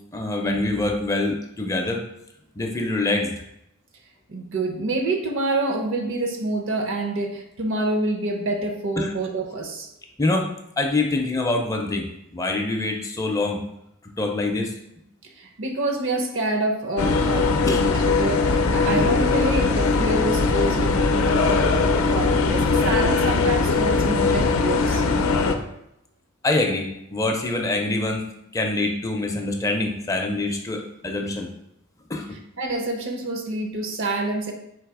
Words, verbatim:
uh, when we work well together. They feel relaxed. Good. Maybe tomorrow will be the smoother and uh, tomorrow will be a better for both of us. You know, I keep thinking about one thing. Why did we wait so long to talk like this? Because we are scared of uh, talking too much. Uh, ironically, the fear is supposed to be important, but silence sometimes hurts more than words. I agree. Words, even angry ones, can lead to misunderstanding. Silence leads to assumption. And assumptions must lead to silence